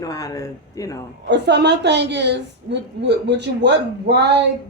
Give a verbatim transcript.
know how to, you know. Or so my thing is, with, with, with you, what, why